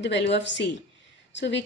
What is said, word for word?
the value of C. So we